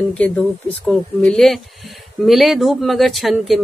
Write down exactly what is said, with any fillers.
छन के धूप इसको मिले मिले धूप मगर छन के